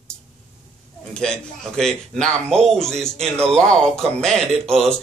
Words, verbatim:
Okay, okay. Now Moses in the law commanded us